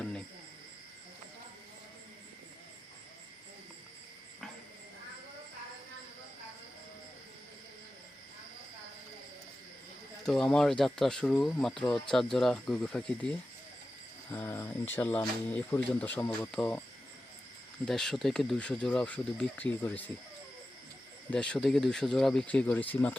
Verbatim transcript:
নেই। তো আমার যাত্রা শুরু মাত্র চার জোড়া ঘুঘু পাখি দিয়ে। ইনশাল্লাহ আমি এ পর্যন্ত সম্ভবত দেড়শো থেকে দুইশো জোড়া শুধু বিক্রি করেছি, দেড়শো থেকে দুইশো জোড়া বিক্রি করেছি মাত্র